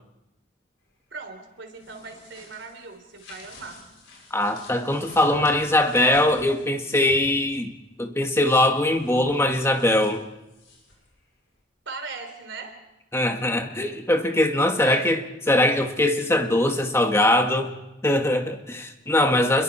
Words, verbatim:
Pronto, pois então vai ser maravilhoso, você vai amar. Ah, tá. Quando tu falou Maria Isabel, eu pensei, eu pensei logo em bolo Maria Isabel. Parece, né? Eu fiquei, nossa, será que, será que eu fiquei se isso é doce, é salgado? Não, mas